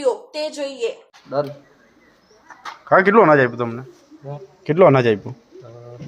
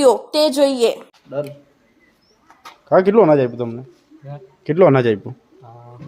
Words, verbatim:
તે જોઈએ. કા કેટલો અનાજ આપ્યું તમને? કેટલો અનાજ આપ્યું?